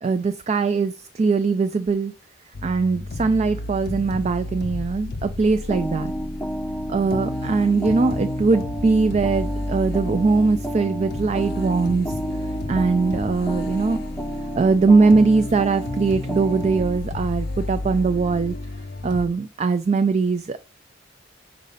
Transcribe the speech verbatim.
Uh, the sky is clearly visible, and sunlight falls in my balcony, you know, a place like that. Uh, and you know, it would be where uh, the home is filled with light warms, and uh, you know, uh, the memories that I've created over the years are put up on the wall um, as memories